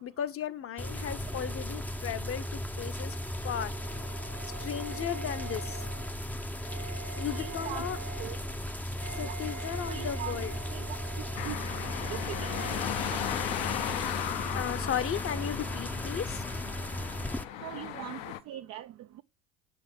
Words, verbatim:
because your mind has already traveled to places far stranger than this. You become a citizen of the world. Uh, sorry, can you repeat, please? So you want to say that the book